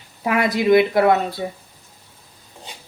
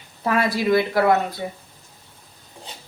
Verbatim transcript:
ધાણા જીરું એડ કરવાનું છે.